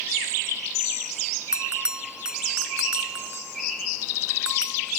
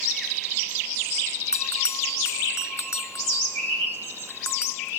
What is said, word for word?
(no speech)